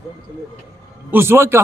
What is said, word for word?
उस वक्त